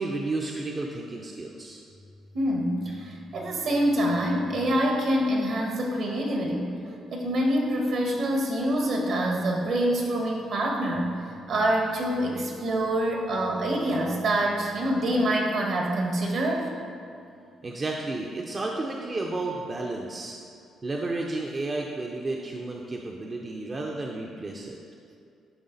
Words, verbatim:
reduce critical thinking skills. Hmm. At the same time, A I can enhance the creativity. Like many professionals use it as a brainstorming partner or to explore uh, ideas that you know they might not have considered. Exactly. It's ultimately about balance, leveraging A I to elevate human capability rather than replace it.